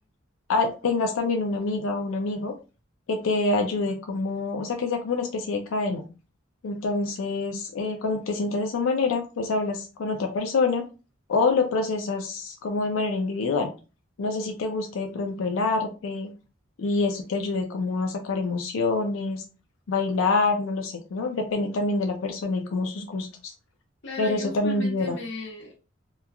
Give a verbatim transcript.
ah, tengas también una amiga o un amigo que te ayude como, o sea, que sea como una especie de cadena. Entonces, eh, cuando te sientas de esa manera, pues hablas con otra persona o lo procesas como de manera individual. No sé si te guste de pronto el arte y eso te ayude como a sacar emociones, bailar, no lo sé, ¿no? Depende también de la persona y como sus gustos, Claro, pero yo eso también usualmente libera. me,